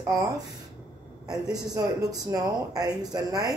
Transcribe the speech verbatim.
off, and this is how it looks now. I used a knife